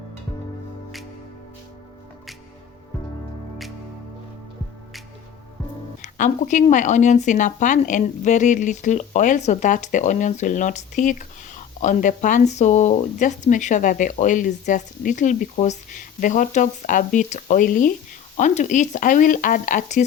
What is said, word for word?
I'm cooking my onions in a pan and very little oil so that the onions will not stick on the pan. So just make sure that the oil is just little because the hot dogs are a bit oily. Onto it, I will add a teaspoon